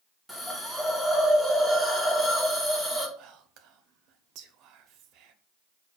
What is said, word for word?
Welcome to our